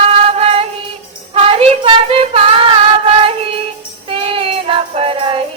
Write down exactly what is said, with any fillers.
पावहि, हरि पद पावहि, तेन परहि